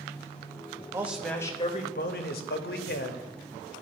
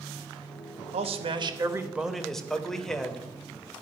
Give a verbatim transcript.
I'll smash every bone in his ugly head